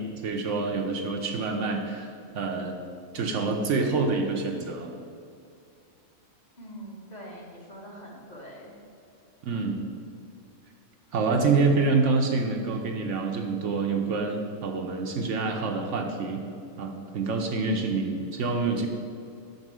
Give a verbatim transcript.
所以说有的时候吃外卖，呃，就成了最后的一个选择。嗯，对，你说的很对。嗯，好啊，今天非常高兴能够跟你聊这么多有关啊我们兴趣爱好的话题啊，很高兴认识你，希望我们有机会。